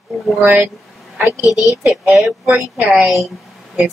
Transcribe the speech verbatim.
when I get into every game.